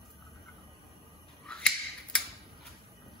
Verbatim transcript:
(no speech)